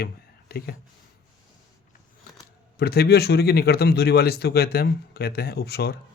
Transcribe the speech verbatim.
ठीक है। पृथ्वी और सूर्य की निकटतम दूरी वाली स्थिति को कहते हैं हम कहते हैं उपसौर।